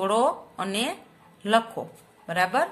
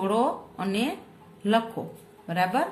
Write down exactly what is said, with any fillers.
જોડો અને લખો. બરાબર.